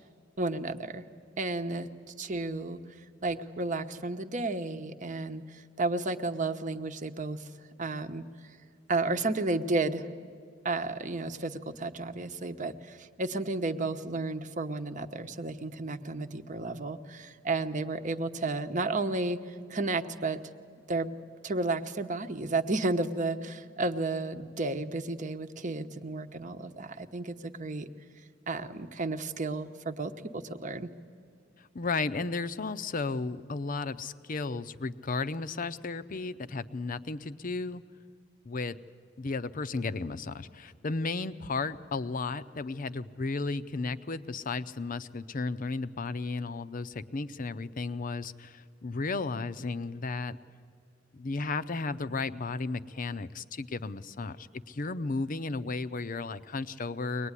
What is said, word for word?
one another and to like relax from the day. And that was like a love language they both, um, uh, or something they did, uh, you know, it's physical touch, obviously, but it's something they both learned for one another so they can connect on the deeper level. And they were able to not only connect, but they're to relax their bodies at the end of the of the day, busy day with kids and work and all of that. I think it's a great um, kind of skill for both people to learn. Right, and there's also a lot of skills regarding massage therapy that have nothing to do with the other person getting a massage. The main part, a lot that we had to really connect with, besides the musculature and learning the body and all of those techniques and everything, was realizing that you have to have the right body mechanics to give a massage. If you're moving in a way where you're like hunched over